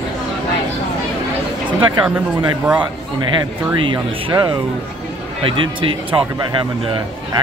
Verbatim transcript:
Seems like I remember when they brought, when they had three on the show, they did t talk about having to